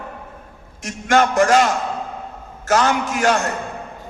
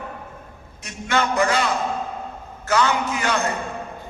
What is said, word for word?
इतना बड़ा काम किया है।